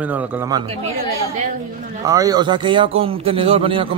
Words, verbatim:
Con la mano. Ay, o sea que ella con tenedor venía a comer.